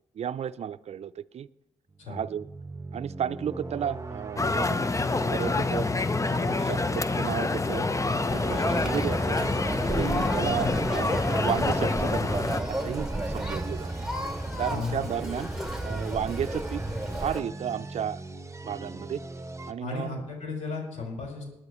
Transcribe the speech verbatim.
यामुळेच मला कळलं होतं, की हा अच्छा. जो आणि स्थानिक लोकं त्याला कारण त्या दरम्यान अ, वांग्याचं पीक फार येतं आमच्या भागांमध्ये आणि आणि मग आपल्याकडे ज्याला चंपा